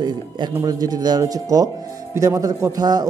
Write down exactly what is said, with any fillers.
এক নম্বরে যেটি দেওয়া রয়েছে ক, পিতামাতার কথা